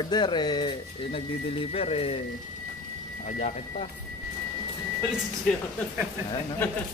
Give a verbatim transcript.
order eh, eh nagdi-deliver eh, naka-jacket pa. Ayan, no?